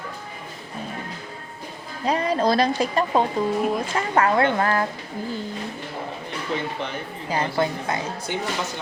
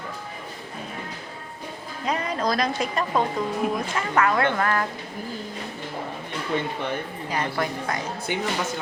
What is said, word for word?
Yan, unang take ng photo sa Power Mac. two point five. Yan, zero point five. Same lang ba si